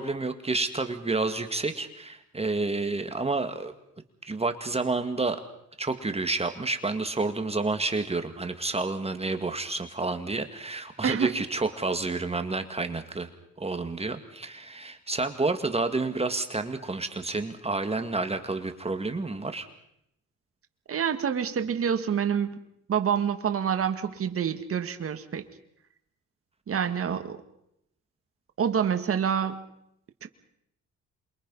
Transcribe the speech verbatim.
problem yok. Yaşı tabii biraz yüksek. Ee, ama vakti zamanında çok yürüyüş yapmış. Ben de sorduğum zaman şey diyorum, hani bu sağlığına neye borçlusun falan diye. O da diyor ki çok fazla yürümemden kaynaklı oğlum diyor. Sen bu arada daha demin biraz sistemli konuştun. Senin ailenle alakalı bir problemin mi var? E yani tabii işte biliyorsun benim babamla falan aram çok iyi değil. Görüşmüyoruz pek. Yani o, o da mesela